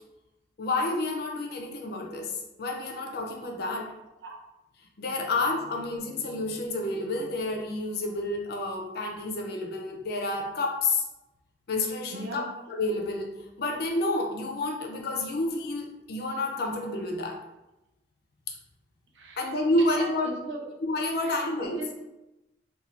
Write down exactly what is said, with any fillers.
Why we are not doing anything about this? Why we are not talking about that? There are amazing solutions available. There are reusable uh, panties available. There are cups, menstruation cups Yeah. available. But then no, you want because you feel you are not comfortable with that, and then you worry about So you worry about animals.